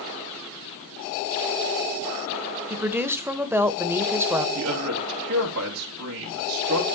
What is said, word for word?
He produced from a belt beneath his weapon. The uttered a terrified scream and struck